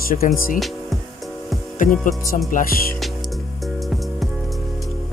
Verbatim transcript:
As you can see, can you put some blush?